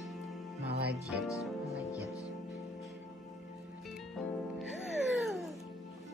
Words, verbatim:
Молодец, молодец.